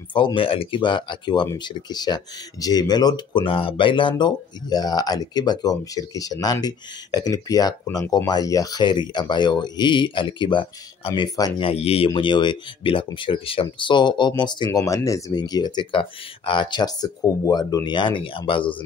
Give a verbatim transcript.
Mfaume Alikiba akiwa amemshirikisha J Melody, kuna Bailando ya Alikiba akiwa amemshirikisha Nandi, lakini pia kuna ngoma ya Kheri ambayo hii Alikiba amefanya yeye mwenyewe bila kumshirikisha mtu. So almost ngoma nne zimeingia katika uh, charts kubwa duniani ambazo